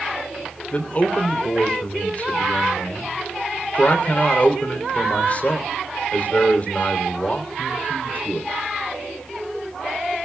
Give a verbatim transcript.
Then open the door to me, said the young man, for I cannot open it for myself, as there is neither lock nor key to it.